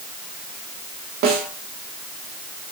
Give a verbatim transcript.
(no speech)